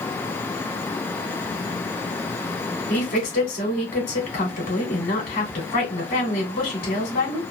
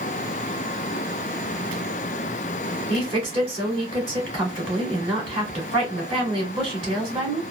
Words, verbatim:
He fixed it so he could sit comfortably and not have to frighten the family of bushy-tails by moving.